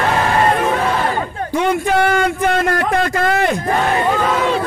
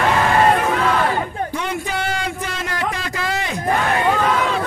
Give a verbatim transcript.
तुमचं आमचं नातं काय?